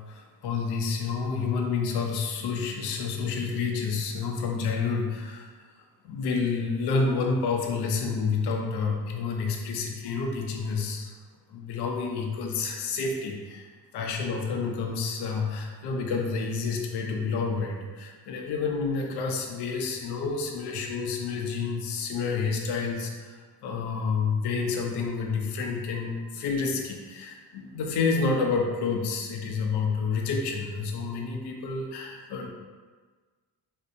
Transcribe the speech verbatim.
all these, you know, human beings are social, social creatures. You know, from childhood, we'll learn one powerful lesson without uh, anyone explicitly, you know, teaching us. Belonging equals safety. Fashion often becomes, uh, you know, becomes the easiest way to belong, right? When everyone in the class wears, you know, similar shoes, similar jeans, similar hairstyles, uh, wearing something different can feel risky. The fear is not about clothes; it is about uh, rejection. So many people uh,